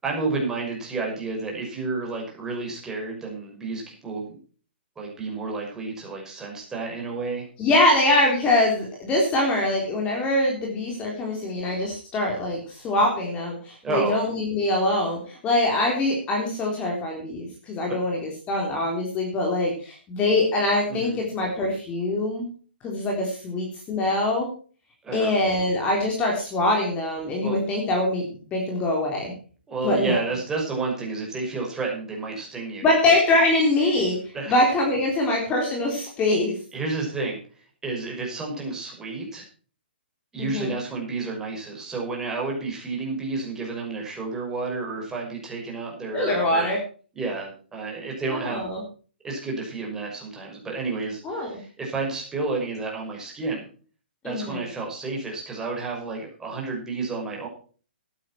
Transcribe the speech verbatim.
I'm open-minded to the idea that if you're, like, really scared, then bees c will, like, be more likely to, like, sense that in a way. Yeah, they are because this summer, like, whenever the bees start coming to me and I just start, like, swapping them, they Oh. don't leave me alone. Like, I be I'm so terrified of bees 'cause I But don't wanna get stung, obviously, but, like, they and I think Mhm. it's my perfume 'cause it's, like, a sweet smell, Uh-huh. and I just start swatting them, and you Well would think that would me make them go away, well, but no. yeah, that's that's the one thing is if they feel threatened, they might sting you. But they're threatening me by coming into my personal space. Here's the thing, is if it's something sweet, usually Mhm. that's when bees are nicest. So when I would be feeding bees and giving them their sugar water, or if I'd be taking out their Sugar their water? yeah, uh, if they don't have Oh. it's good to feed 'em that sometimes, but anyways, Oh. if I'd spill any of that on my skin, that's when Mhm. I felt safest 'cause I would have, like, a hundred bees on my own